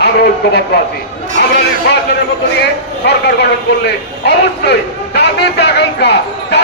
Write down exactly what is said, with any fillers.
আমরা ঐক্যবদ্ধ আছি। আমরা নির্বাচনের মধ্য দিয়ে সরকার গঠন করলে অবশ্যই জাতির আকাঙ্ক্ষা